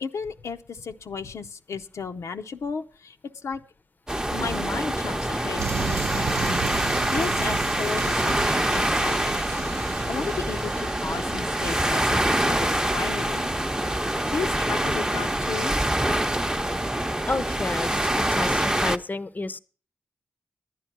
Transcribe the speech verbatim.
Even if the situation is is still manageable, it's like my mind sometimes feels as full of expectations. I want to be able to pause and stay present without spiraling. Do you struggle with that too? Oh, yes, because advising is